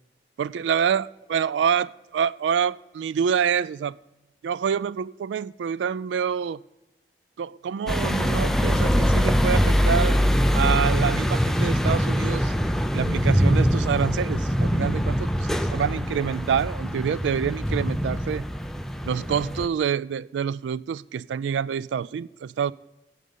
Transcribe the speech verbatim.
Porque la verdad, bueno, ahora, ahora mi duda es, o sea, yo, ojo, yo me preocupo por México, pero yo también veo cómo se puede afectar a la misma gente de Estados Unidos la aplicación de estos aranceles. Al final de cuentas, pues, se van a incrementar, en teoría deberían incrementarse los costos de, de, de los productos que están llegando ahí a Estados Unidos.